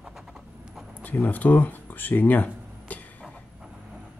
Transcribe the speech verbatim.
Τι είναι αυτό? είκοσι εννιά.